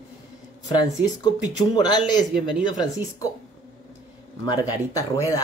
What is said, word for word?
Francisco Pichún Morales, bienvenido Francisco. Margarita Rueda.